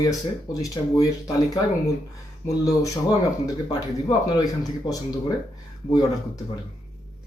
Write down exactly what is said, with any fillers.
আছে পঁচিশটা বইয়ের তালিকা এবং মূল মূল্য সহ আমি আপনাদেরকে পাঠিয়ে দিব। আপনারা ওইখান থেকে পছন্দ করে বই অর্ডার করতে পারেন।